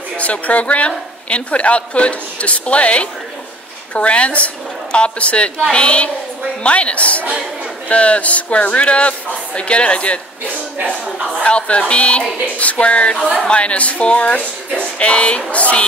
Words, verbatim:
So program, input, output, display, parens, opposite b minus the square root of, I get it, I did, alpha b squared minus four a c